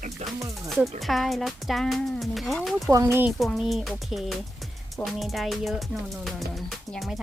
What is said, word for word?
สุดท้ายแล้วจ้านี่โอ้พวงนี้พวงนี้โอเคพวงนี้ได้เยอะโน่นโน่นโน่นยังไม่